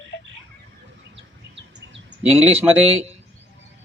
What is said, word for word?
इंग्लिशमध्ये